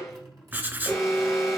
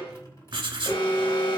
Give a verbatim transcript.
(no speech)